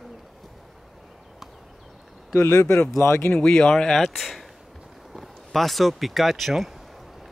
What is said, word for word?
Do a little bit of vlogging. We are at Paso Picacho.